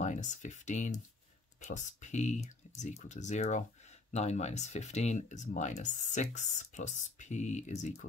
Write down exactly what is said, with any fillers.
minus fifteen plus p is equal to zero. nine minus fifteen is minus six plus p is equal